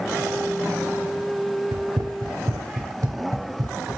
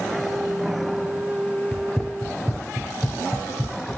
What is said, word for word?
(no speech)